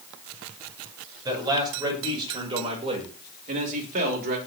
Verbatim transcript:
That last red beast turned on my blade, and as he fell,